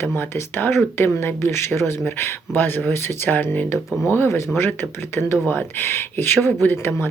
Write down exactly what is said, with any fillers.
будете мати стажу, тим на більший розмір базової соціальної допомоги ви зможете претендувати. Якщо ви будете мати